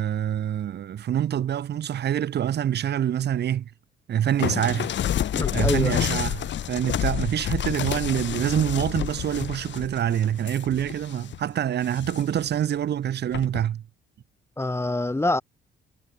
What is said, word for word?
آه، فنون تطبيقية وفنون صحية دي اللي بتبقى مثلا بيشغل مثلا ايه، آه، فني اسعاف، آه، فني ايوه اشعة، فني بتاع. مفيش حتة اللي هو اللي لازم المواطن بس هو اللي يخش الكليات العالية، لكن اي كلية كده ما حتى يعني حتى كمبيوتر ساينس دي برضه ما كانتش تقريبا متاحة. آه لا